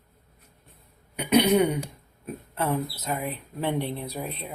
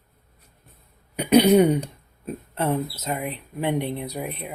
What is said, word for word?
um, sorry, mending is right here.